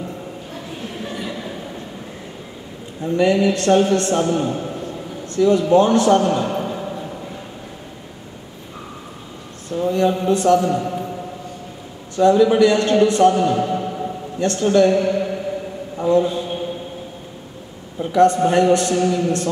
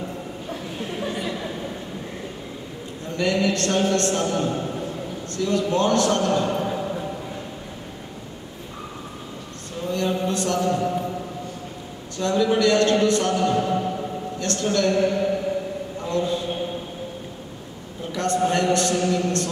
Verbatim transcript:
Her name itself is Sadhana. She was born sadhana. So you have to do sadhana. So everybody has to do sadhana. Yesterday, our Prakash Bhai was singing the song.